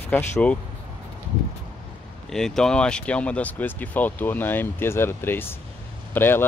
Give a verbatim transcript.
ficar show. Então eu acho que é uma das coisas que faltou na M T zero três para ela